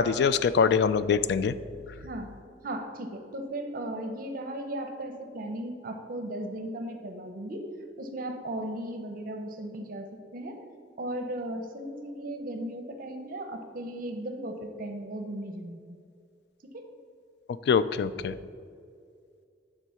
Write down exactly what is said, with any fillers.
दीजिए, उसके अकॉर्डिंग हम लोग देख लेंगे। हाँ हाँ ठीक है, तो फिर अ, ये रहा, ये आपका ऐसे प्लानिंग आपको दस दिन का मैं करवा दूंगी। उसमें आप ओली वगैरह वो सब भी जा सकते हैं। और सिंस ये गर्मियों का टाइम है ना, आपके लिए एकदम परफेक्ट टाइम होगा घूमने जाने का। ठीक है। Okay okay okay.